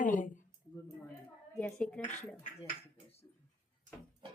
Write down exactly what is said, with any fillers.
Jay Shri Krishna. Jay Shri Krishna.